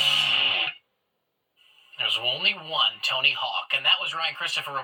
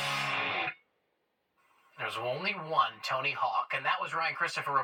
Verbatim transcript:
There's only one Tony Hawk, and that was Ryan Christopher.